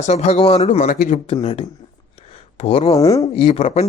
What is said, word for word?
వ్యాస భగవానుడు మనకి చెప్తున్నాడు. పూర్వం ఈ ప్రపంచ